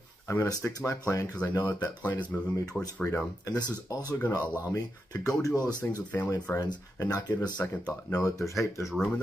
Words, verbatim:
I'm going to stick to my plan because I know that that plan is moving me towards freedom. And this is also going to allow me to go do all those things with family and friends and not give it a second thought. Know that there's, hey, there's room in the